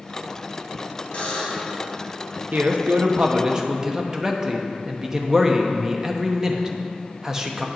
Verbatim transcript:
Here Fyodor Pavlovitch will get up directly and begin worrying me every minute. Has she come?